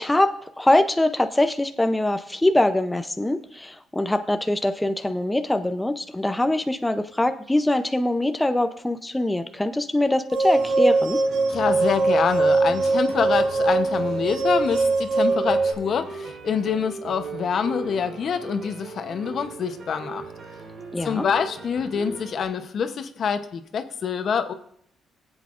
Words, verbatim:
Habe heute tatsächlich bei mir mal Fieber gemessen und habe natürlich dafür ein Thermometer benutzt. Und da habe ich mich mal gefragt, wie so ein Thermometer überhaupt funktioniert. Könntest du mir das bitte erklären? Ja, sehr gerne. Ein Temperat ein Thermometer misst die Temperatur, indem es auf Wärme reagiert und diese Veränderung sichtbar macht. Zum Ja. Beispiel dehnt sich eine Flüssigkeit wie Quecksilber